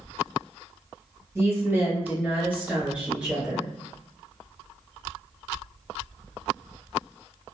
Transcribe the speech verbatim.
These men did not astonish each other.